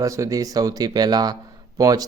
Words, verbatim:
સુધી સૌથી પહેલાં પહોંચતા